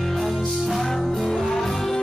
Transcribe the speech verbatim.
(no speech)